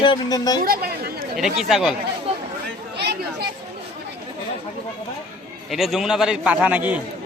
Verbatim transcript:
এটা কি ছাগল? এটা যমুনা বাড়ির পাঠা নাকি?